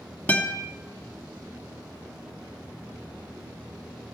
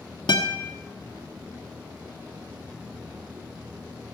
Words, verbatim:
(no speech)